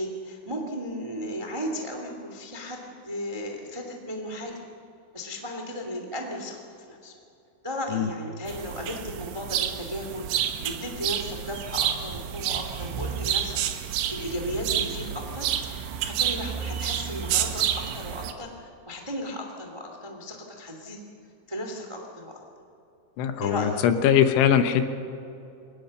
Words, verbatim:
ممكن عادي أوي يكون في حد فاتت منه حاجة، بس مش معنى كده إنه يقلل ثقته في نفسه. ده رأيي إمم. يعني، متهيألي لو قابلت الموضوع ده بالتجاهل واديت لنفسك دفعة أكتر وقوة أكتر وقلت لنفسك الإيجابيات اللي فيك أكتر، هتنجح وهتحسن مهاراتك أكتر وأكتر وهتنجح أكتر وأكتر وثقتك هتزيد في نفسك أكتر وأكتر. لأ، إيه هو رأيك؟ تصدقي فعلًا حت